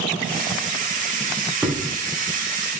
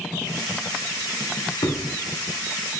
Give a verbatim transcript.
(no speech)